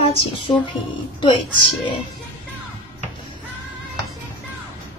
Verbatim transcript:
发起酥皮对切。